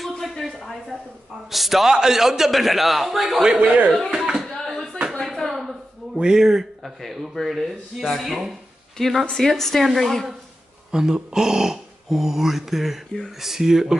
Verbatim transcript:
It looks like there's eyes at the on the Stop! Oh, oh my god! Wait, where? It looks like lights are on the floor. Where? Okay, Uber it is. Do you Back see home. It? Do you not see it? Stand right on here. The... On the oh, oh, right there. Yeah, I see it.